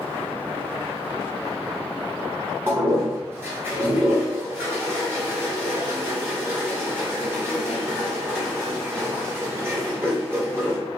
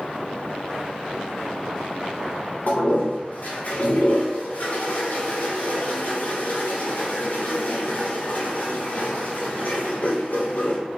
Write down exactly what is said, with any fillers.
(no speech)